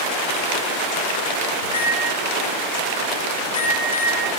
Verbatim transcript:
(no speech)